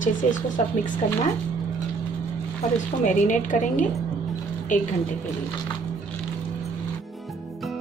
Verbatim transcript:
अच्छे से इसको सब मिक्स करना है और इसको मैरिनेट करेंगे एक घंटे के लिए।